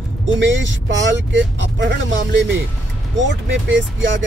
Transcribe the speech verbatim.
उमेश पाल के अपहरण मामले में कोर्ट में पेश किया गया